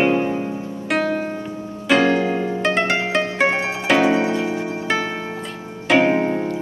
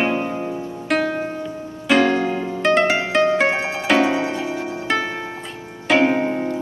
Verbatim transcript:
(no speech)